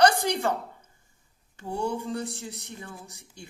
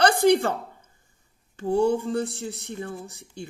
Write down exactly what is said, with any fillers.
Au suivant. Pauvre monsieur Silence, il